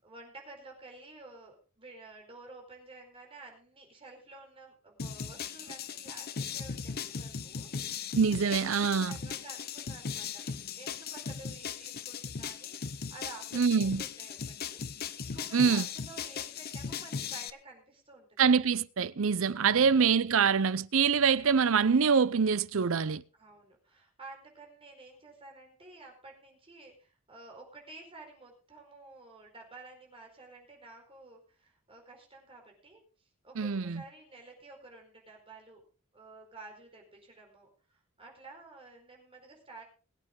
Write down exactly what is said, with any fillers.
వంటగదిలోకెళ్ళి వి door open చేయంగానే అన్ని షెల్ఫ్‌లో ఉన్న వ వస్తువులన్నీ ప్లాస్టిక్‌వే ఉండేవి ఇదివరకు. నిజమే. ఆ! తర్వాత అనుకున్నా అనమాట. ఎందుకసలు ఇవి తీసుకుంటున్నా అని. అది హ్మ్. ఆపేసేసుండే ఒకటి. ఇంకొకటి హ్మ్. అందులో ఏం పెట్టామో మనకి బయట కనిపిస్తూ ఉంటుంది. కనిపిస్తాయి. నిజం. అదే మెయిన్ కారణం. స్టీల్‌వయితే మనం అన్నీ ఓపెన్ జేసి చూడాలి. అవును. అందుకని నేనేం చేశానంటే అప్పటినుంచి ఆహ్, ఒకటేసారి మొత్తము డబ్బాలన్నీ మార్చాలంటే నాకు ఆహ్, కష్టం కాబట్టి హ్మ్. ఒక్కొక్కసారి నెలకి ఒక రెండు డబ్బాలు ఆహ్, గాజువి తెప్పించడము. అట్లా నెమ్మదిగా స్టార్ట్